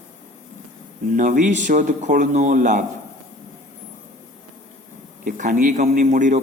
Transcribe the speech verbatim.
નવી શોધખોળનો લાભ. કે ખાનગી કંપની મૂડીરોકાણ